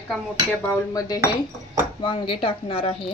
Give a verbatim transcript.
एका मोठ्या बाउलमध्ये हे वांगे टाकणार आहे.